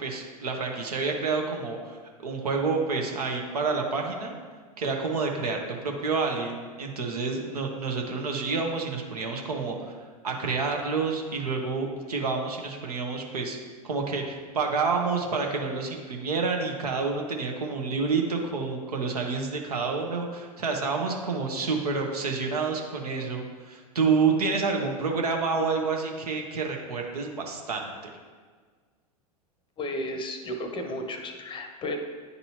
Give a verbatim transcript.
pues la franquicia había creado como un juego pues ahí para la página, que era como de crear tu propio alien. Entonces no- nosotros nos íbamos y nos poníamos como a crearlos y luego llegábamos y nos poníamos pues como que pagábamos para que nos los imprimieran y cada uno tenía como un librito con, con los aliens de cada uno. O sea, estábamos como súper obsesionados con eso. ¿Tú tienes algún programa o algo así que, que recuerdes bastante? Pues yo creo que muchos, pero